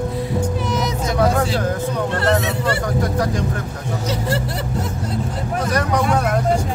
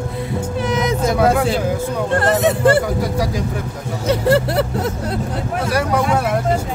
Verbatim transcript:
Se va atrás de eso, ¿verdad? No, estoy enfrente. No sé, más